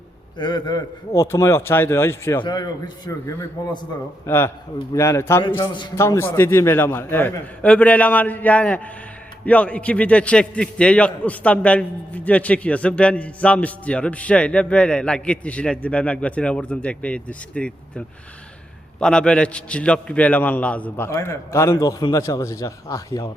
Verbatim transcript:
Evet evet. Oturma yok, çay da yok, hiçbir şey yok. Çay yok, hiçbir şey yok. Yemek molası da yok. Evet, yani tam tam istediğim eleman. Evet. Aynen. Öbür eleman yani yok iki video çektik diye, yok evet. Ustam ben video çekiyorsun, ben zam istiyorum, şöyle böyle. La git işine dedim, hemen götüne vurdum tekmeyi, siktir gittim. Bana böyle cillop gibi eleman lazım bak. Aynen. Karın dokluğunda çalışacak. Ah yavrum.